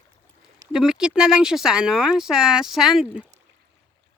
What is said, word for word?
Dumikit na lang siya sa ano, sa sand.